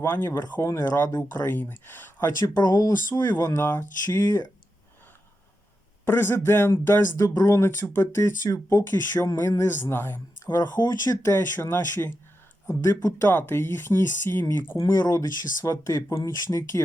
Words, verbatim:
Верховної Ради України. А чи проголосує вона, чи президент дасть добро на цю петицію, поки що ми не знаємо. Враховуючи те, що наші депутати, їхні сім'ї, куми, родичі, свати, помічники